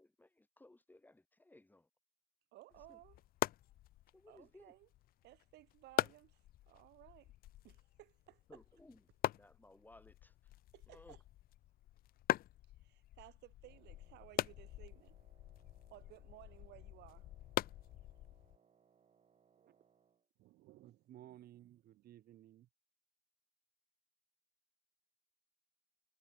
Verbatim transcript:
Man, his clothes still got the tags on. Uh oh. Okay. That speaks volumes. All right. Not my wallet. Uh. Pastor Felix, how are you this evening? Or good morning where you are? Good morning, good evening.